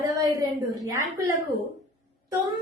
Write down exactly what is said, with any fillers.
ఇరవై రెండు ర్యాంకులకు తొమ్మిది